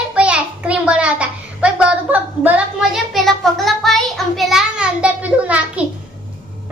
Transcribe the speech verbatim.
પછી આઈસ્ક્રીમ બનાવતા પછી બરફ બરફમાં જે પેલા પગલા પાડી અને પેલા અંદર પેલું નાખી